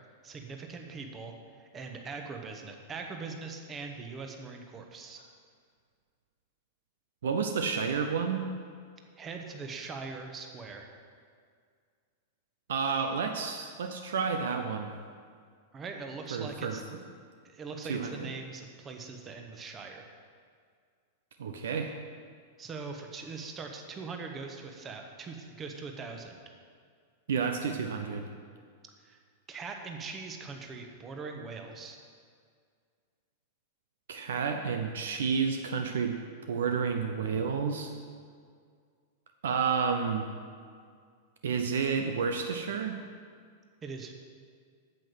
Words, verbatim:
significant people, and agribusiness, agribusiness and the U S Marine Corps. What was the Shire one? Head to the Shire Square. Uh, let's let's try that one. All right. It looks for, like for, it's it looks like it's the names of places that end with Shire. Okay. So for two, this starts at two hundred, goes to a thousand. Two goes to a thousand. Yeah, let's do two hundred. Cat and cheese country bordering Wales. Cat and cheese country bordering Wales. Um, is it Worcestershire? It is.